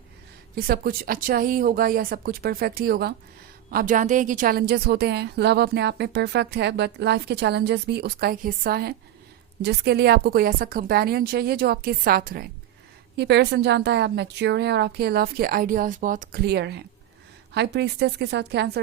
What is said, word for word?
कि सब कुछ अच्छा ही होगा या सब कुछ परफेक्ट ही होगा। आप जानते हैं कि चैलेंजेस होते हैं, लव अपने आप में परफेक्ट है बट लाइफ के चैलेंजेस भी उसका एक हिस्सा है, जिसके लिए आपको कोई ऐसा कंपेनियन चाहिए जो आपके साथ रहे। ये पर्सन जानता है आप मैच्योर हैं और आपके लव के आइडियाज बहुत क्लियर हैं। हाई प्रीस्टेस के साथ कैंसर